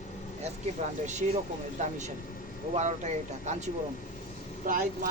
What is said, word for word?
SK ব্র্যান্ডের সেই রকমের দামি শাড়ি, ওভারঅলটা এটা কাঞ্চিবরম প্রায়